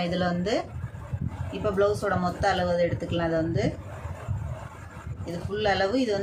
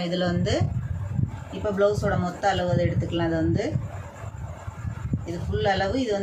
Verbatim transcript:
இதில் வந்து இப்போ ப்ளவுஸோட மொத்த அளவு அதை எடுத்துக்கலாம். அதை வந்து இது ஃபுல் அளவு, இது வந்து